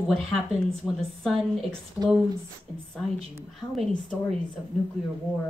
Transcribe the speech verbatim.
What happens when the sun explodes inside you? How many stories of nuclear war